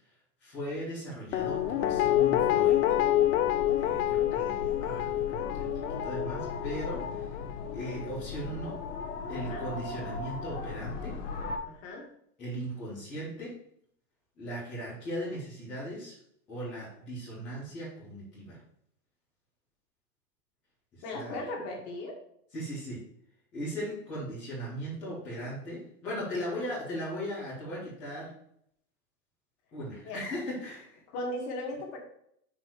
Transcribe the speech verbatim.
Fue desarrollado por Sigmund Freud, eh, creo que, ah, no recuerdo un poquito de más, pero eh, opción uno, el condicionamiento operante, el inconsciente, la jerarquía de necesidades o la disonancia cognitiva. ¿Me las puedes repetir? Sí, sí, sí. Es el condicionamiento operante. Bueno, te la voy a, te la voy a, te voy a quitar una. Yeah. Condicionamiento operante.